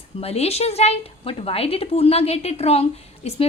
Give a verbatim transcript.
Mallesh is right, but why did Purna get it wrong? इसमें